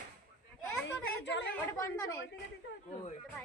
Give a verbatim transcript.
জলে বন্ধ নেই।